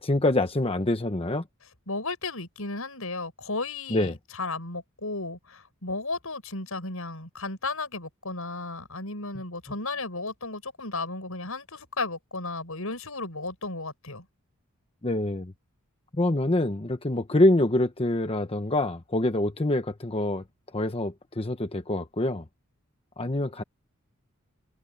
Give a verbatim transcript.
지금까지 아침을 안 드셨나요? 먹을 때도 있기는 한데요. 거의 네. 잘 안 먹고 먹어도 진짜 그냥 간단하게 먹거나 아니면은 뭐 전날에 먹었던 거 쪼끔 남은 거 그냥 한두 숟갈 먹거나 뭐 이런 식으로 먹었던 것 같아요. 네. 그러면은 이렇게 뭐 그릭 요구르트라든가 거기에다 오트밀 같은 거 더해서 드셔도 될 것 같고요. 아니면 간